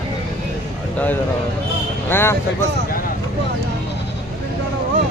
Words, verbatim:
ಅಡ್ಡ ಇದಾರ ಸ್ವಲ್ಪ